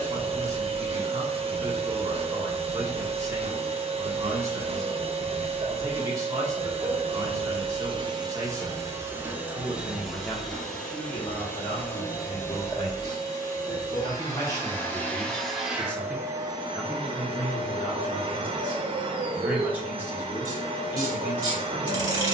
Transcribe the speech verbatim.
Quite easily give you comfortable vertical or, or vertical ascent on the grindstones. It'll take a big slice of the, of the grindstone itself, if you say so, and cause any reductive peculiar that afterwards can well face. But nothing rational will be used. It's nothing, nothing that can bring him up to repentance. Very much against his wishes, even against the Queen.